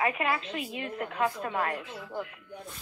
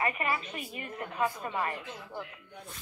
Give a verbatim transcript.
I can actually use the customize. Look.